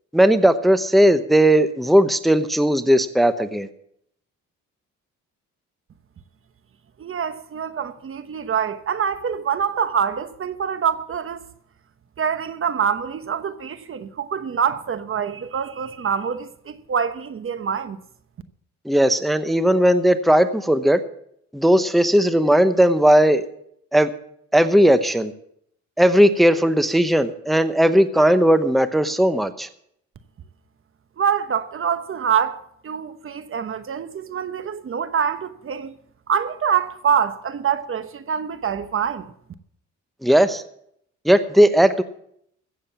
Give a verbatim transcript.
Many doctors say they would still choose this path again. Yes, you're completely right. And I feel one of the hardest thing for a doctor is carrying the memories of the patient who could not survive because those memories stay quietly in their minds. Yes, and even when they try to forget, those faces remind them why ev- every action, every careful decision, and every kind word matters so much. Well, doctor also have to face emergencies when there is no time to think, only to act fast, and that pressure can be terrifying. Yes, yet they act